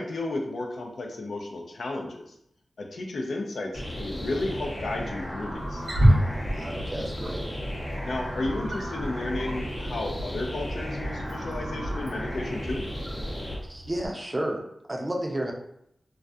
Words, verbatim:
Deal with more complex emotional challenges. A teacher's insights can really help guide you through these. That's great. Now, are you interested in learning how other cultures use visualization and meditation too? Yeah, sure. I'd love to hear